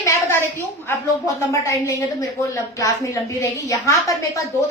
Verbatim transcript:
मैं बता देती हूँ, आप लोग बहुत लंबा टाइम लेंगे तो मेरे को क्लास में लंबी रहेगी। यहाँ पर मेरे पास दो